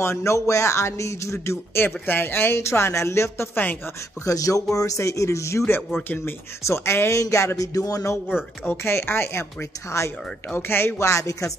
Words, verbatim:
going nowhere. I need you to do everything. I ain't trying to lift a finger because your words say it is you that work in me. So I ain't got to be doing no work, okay? I am retired, okay? Why? Because